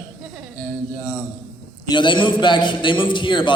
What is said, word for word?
And um, you know, they moved back. They moved here about